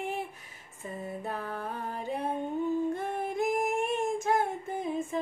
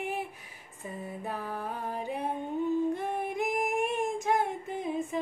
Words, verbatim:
सदा रंग